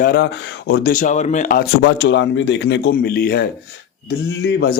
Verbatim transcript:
और देशावर में आज सुबह चौरानवे देखने को मिली है। दिल्ली बाजार